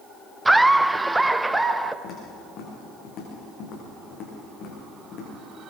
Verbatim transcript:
(no speech)